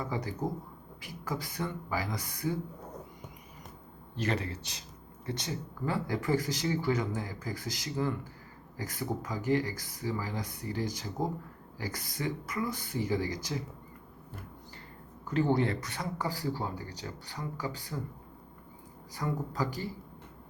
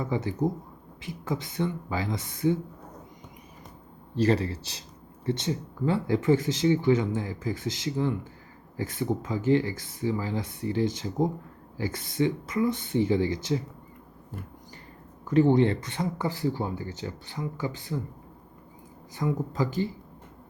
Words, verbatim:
사가 되고 P값은 마이너스 이가 되겠지. 그치? 그러면 fx식이 구해졌네. fx식은 x 곱하기 x 마이너스 일의 제곱 x 플러스 이가 되겠지. 그리고 우리 에프 삼 값을 구하면 되겠지. 에프 삼 값은 삼 곱하기